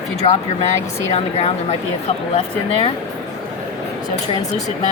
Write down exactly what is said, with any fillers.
If you drop your mag, you see it on the ground, there might be a couple left in there. So translucent mag.